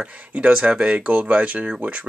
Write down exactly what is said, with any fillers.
He does have a gold visor, which